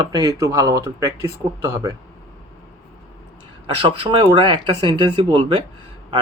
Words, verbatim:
আপনাকে একটু ভালো মতন প্র্যাকটিস করতে হবে। আর সবসময় ওরা একটা সেন্টেন্সই বলবে,